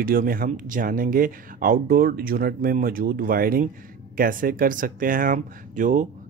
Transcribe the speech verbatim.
video में हम जानेंगे आउटडोर यूनिट में मौजूद वायरिंग कैसे कर सकते हैं हम, जो